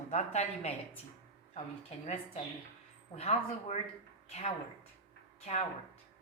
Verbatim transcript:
نتالي مايتي أو الكلمة الثانية. We have the word coward. Coward.